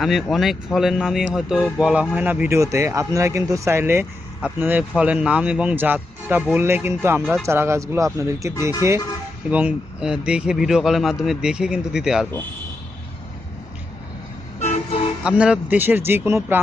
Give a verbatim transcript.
আমি অনেক ফলের নামই হয়তো বলা হয় না ভিডিওতে, আপনারা কিন্তু চাইলে আপনাদের ফলের নাম এবং জাতটা বললে কিন্তু আমরা চারা গাছগুলো আপনাদেরকে দেখে এবং দেখে ভিডিও কলের মাধ্যমে দেখে কিন্তু দিতে পারবো। আপনারা দেশের যে কোনো